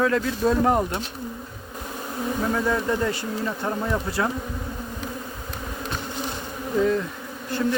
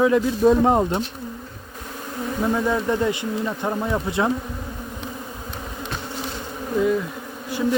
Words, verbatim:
Böyle bir bölme aldım. Memelerde de şimdi yine tarama yapacağım. Ee, şimdi